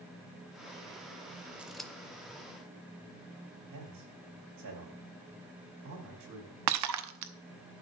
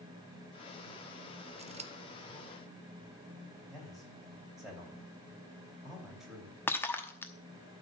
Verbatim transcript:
Yes, said Olive. All are true.